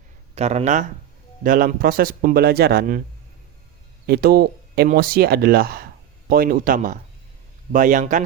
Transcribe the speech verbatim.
Karena dalam proses pembelajaran itu emosi adalah poin utama. Bayangkan